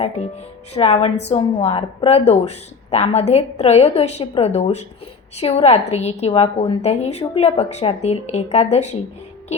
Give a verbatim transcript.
साठी श्रावण सोमवार, प्रदोष, त्यामध्ये त्रयोदशी प्रदोष, शिवरात्री किंवा कोणत्याही शुक्ल पक्षातील एकादशी